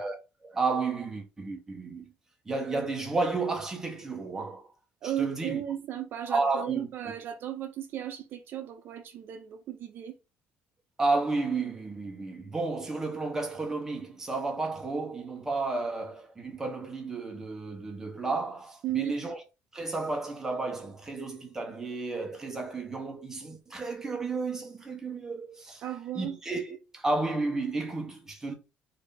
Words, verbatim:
Ah oui, oui, oui, oui, oui, oui, oui, oui. Il y a il y a des joyaux architecturaux, hein. Je te le OK, dis. sympa. Ah J'adore, oui, oui. heu, j'adore voir tout ce qui est architecture, donc ouais, tu me donnes beaucoup d'idées. Ah oui, oui, oui, oui, oui. Bon, sur le plan gastronomique, ça va pas trop. Ils n'ont pas euh, une panoplie de, de, de, de plats, mais les Mmh. gens ils sont très sympathiques là-bas, ils sont très hospitaliers, euh, très accueillants, ils sont très curieux, ils sont très curieux. Ah bon? Ils- et- ah oui, oui, oui. Écoute, je te